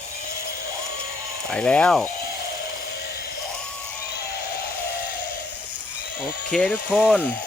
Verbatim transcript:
ไปแล้วโอเคทุกคน